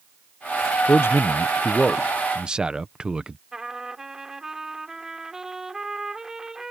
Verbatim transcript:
Towards midnight, he woke and sat up to look at